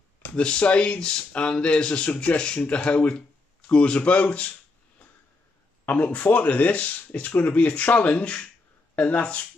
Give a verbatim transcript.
the sides, and there's a suggestion to how it goes about. I'm looking forward to this. It's going to be a challenge, and that's